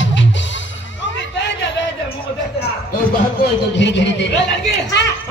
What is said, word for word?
तो बहुत को घेरी घेरी दे लड़की।